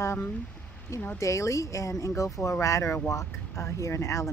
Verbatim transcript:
um, you know, daily and, and go for a ride or a walk uh, here in Alameda.